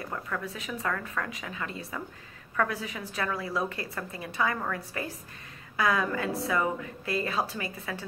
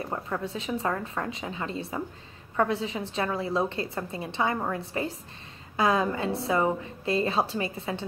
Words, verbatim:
what prepositions are in French and how to use them. Prepositions generally locate something in time or in space, um, and so they help to make the sentence